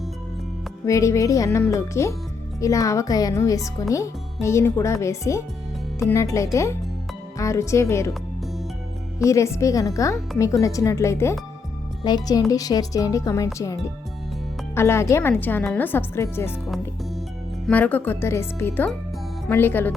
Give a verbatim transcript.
వేడి వేడి అన్నంలోకి ఇలా ఆవకాయను వేసుకొని నెయ్యిని కూడా వేసి తిన్నట్లయితే ఆ రుచే వేరు. ఈ రెసిపీ కనుక మీకు నచ్చినట్లయితే లైక్ చేయండి, షేర్ చేయండి, కామెంట్ చేయండి. అలాగే మన ఛానల్ను సబ్స్క్రైబ్ చేసుకోండి. మరొక కొత్త రెసిపీతో మళ్ళీ కలుద్దాం.